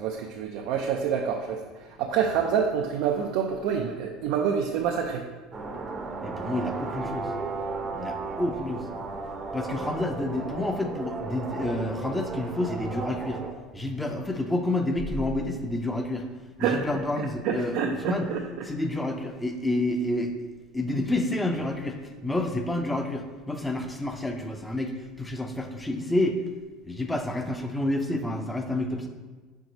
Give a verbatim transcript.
Je vois ce que tu veux dire. Ouais, je suis assez d'accord. Après, Khamzat contre Imavov, toi, pour toi, Imavov, il se fait massacrer. Et pour moi, il n'a aucune chance. Il n'a aucune chance. Parce que Khamzat, pour moi, en fait, pour euh, Khamzat, ce qu'il lui faut, c'est des durs à cuire. Gilbert, en fait, le point commun des mecs qui l'ont embêté, c'était des durs à cuire. Gilbert Burns, euh, Ousmane, c'est des durs à cuire. Et, et, et, et des P C, un dur à cuire. Imavov, c'est pas un dur à cuire. Imavov, c'est un artiste martial, tu vois. C'est un mec touché sans se faire toucher. Il sait, je dis pas, ça reste un champion U F C, enfin, ça reste un mec top.